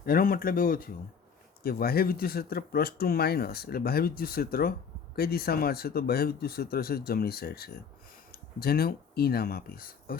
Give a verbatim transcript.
એનો મતલબ એવો થયો કે બાહ્ય વિદ્યુત ક્ષેત્ર પ્લસ ટુ માઇનસ એટલે બાહ્ય વિદ્યુત ક્ષેત્ર કઈ દિશામાં છે? તો બાહ્ય વિદ્યુત ક્ષેત્ર છે જમણી સાઈડ છે, જેને હું ઈ નામ આપીશ. હવે